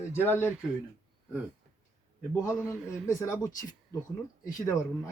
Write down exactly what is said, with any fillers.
Celaller Köyü'nün. Evet. E, bu halının e, mesela bu çift dokunur. Eşi de var bunun.